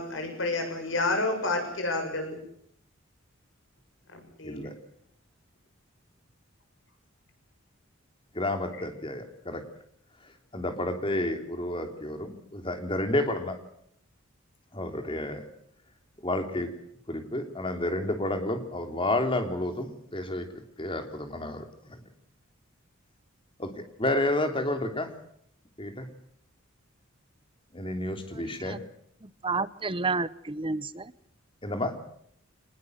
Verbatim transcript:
அடிப்படையாக யாரோ பார்க்கிறார்கள் அப்படி கிராமத்து அத்தியாயம் கரெக்ட். அந்த படத்தை உருவாக்கியவரும் இந்த ரெண்டே படம் தான் அவருடைய வாழ்க்கை குறிப்பு. ஆனால் இந்த ரெண்டு படங்களும் அவர் வாழ்நாள் முழுவதும் பேச வைக்கக்கூடிய அற்புதமான ஒரு படங்கள். ஓகே, வேற ஏதாவது தகவல் இருக்கா கிட்ட? Any news to be shared? பாட்டெல்லாம் இருக்குல்ல சார்? என்னமா?